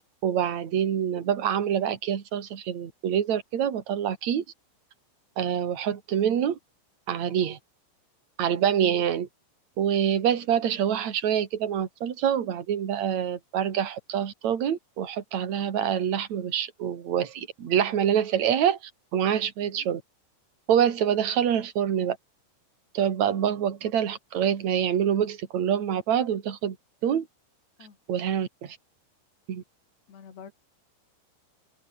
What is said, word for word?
وبعدين بابقى عاملة بقى أكياس صلصة في الفريزر كده، باطلّع كيس آآ وأحُط منّه عليها، على البامية يعني، وبس باقعد أشوّحها شوية كده مع الصلصة، وبعدين بقى بارجع أحطها في طاجن، وأحط عليها بقى اللحمة بالش واسي اللحمة اللي أنا سلقاها ومعاها شوية شوربة، وبس بادخّلها الفرن بقى، تقعد بقى تبقبق كده لح لغاية ما يعملوا mix كلّهم مع بعض وتاخد لون، آه. والهنا والشفا. إمم. ما أنا برضه